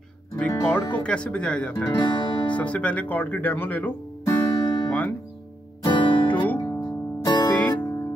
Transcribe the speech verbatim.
अभी कॉर्ड को कैसे बजाया जाता है, सबसे पहले कॉर्ड की डेमो ले लो। वन